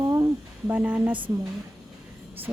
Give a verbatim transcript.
Banana s'more.